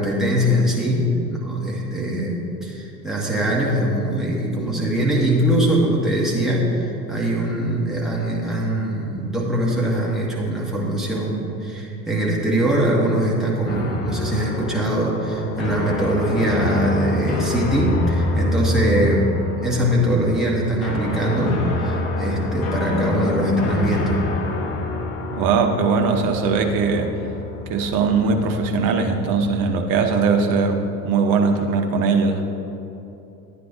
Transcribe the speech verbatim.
competencia en sí, ¿no? Desde, desde hace años, digamos, ¿no? Y cómo se viene, incluso, como te decía, hay un, han, han, dos profesoras han hecho una formación en el exterior, algunos están con, no sé si has escuchado, en la metodología de CITI, entonces esa metodología la están aplicando este, para cada uno de los entrenamientos. Wow, qué bueno, o sea, se ve que, que son muy profesionales entonces en lo que hacen, debe ser muy bueno entrenar con ellos.